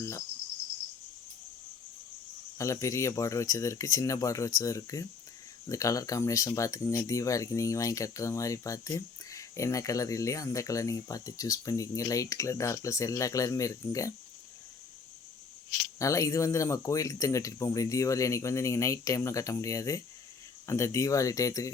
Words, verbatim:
ஃபுல்லாக நல்லா பெரிய பார்டர் வச்சது இருக்குது, சின்ன பார்டர் வச்சது இருக்குது. இந்த கலர் காம்பினேஷன் பார்த்துக்குங்க. தீபாவளிக்கு நீங்கள் வாங்கி கட்டுற மாதிரி பார்த்து என்ன கலர் இல்லையோ அந்த கலர் நீங்கள் பார்த்து சூஸ் பண்ணிக்கோங்க. லைட் கலர், டார்க் கலர்ஸ் எல்லா கலருமே இருக்குங்க. நல்லா இது வந்து நம்ம கோயிலுக்கு தான் கட்டிட்டு போக முடியும். தீபாவளி அன்றைக்கி வந்து நீங்கள் நைட் டைமில் கட்ட முடியாது. அந்த தீபாவளி டயத்துக்கு